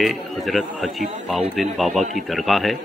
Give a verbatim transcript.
हजरत हाजी बाउद्दीन बाबा की दरगाह है।